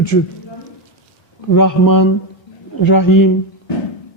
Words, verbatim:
Rahman, Rahim,